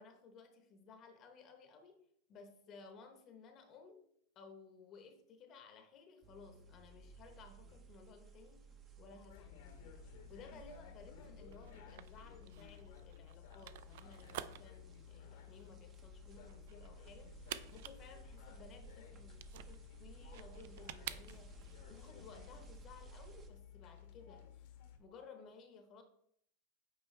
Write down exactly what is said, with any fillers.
هاخد وقتي في الزعل أوي، أوي، أوي، بس once إن أنا قُمت أو وقفت كده على حيلي خلاص أنا مش هارجع أفكّر في الموضوع ده تاني ولا هازعل، وده غالبًا، غالبًا اللي هو بيبقى الزعل بتاع ال العلاقات، فاهمة؟ لمّا مثلًا آآ اتنين ما بيحصلش بينهم نصيب أو حاجة، ممكن فعلًا باحس البنات بتاخد فترة طويلة جدًا إن هي بتاخد وقتها في الزعل أوي، بس بعد كده مجرد ما هي خلاص